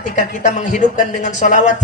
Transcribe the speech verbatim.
Ketika kita menghidupkan dengan sholawat